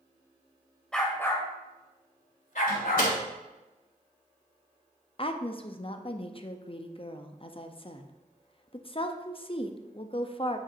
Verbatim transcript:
Agnes was not by nature a greedy girl, as I have said, but self-conceit will go far